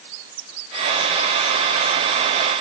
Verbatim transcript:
(no speech)